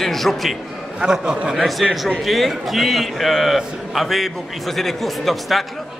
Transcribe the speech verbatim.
Un jockey. Un ancien jockey qui euh, avait, il faisait des courses d'obstacles.